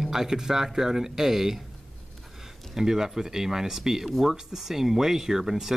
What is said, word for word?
I could factor out an A and be left with A minus B. It works the same way here, but instead